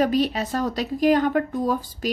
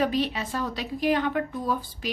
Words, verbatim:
कभी ऐसा होता है क्योंकि यहाँ पर टू ऑफ स्पेड